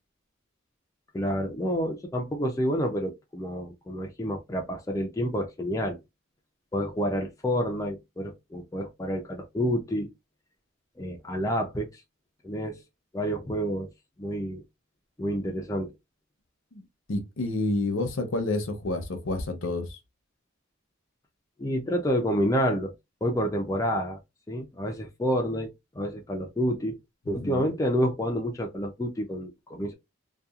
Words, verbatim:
Claro, no, yo tampoco soy bueno, pero como, como dijimos, para pasar el tiempo es genial. Podés jugar al Fortnite, podés, o podés jugar al Call of Duty, eh, al Apex. Tenés varios juegos muy, muy interesantes. ¿Y, y vos a cuál de esos jugás o jugás a todos? Y trato de combinarlos. Voy por temporada, ¿sí? A veces Fortnite, a veces Call of Duty. Ujú. Últimamente anduve jugando mucho a Call of Duty con, con mis